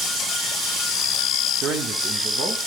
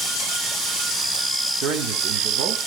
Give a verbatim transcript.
During this interval,